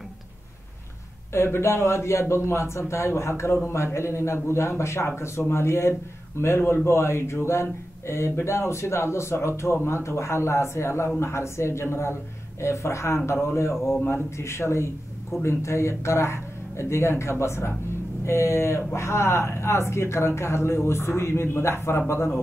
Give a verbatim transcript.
بدان وهذه يا بعض ما تصنتهاي وحكروا ما هتعلننا جودهم بالشعب كالصوماليين ميل والبوا يجوجان بدان وسيدا الله صعوته ما أنت وحال عسى الله ونحرسه جنرال فرحان قرولة أو مالتي شلي كل انتي قرح ديجان كبصرة وحا أسكي قرن كهذا اللي وسوي من مدح فرب بدن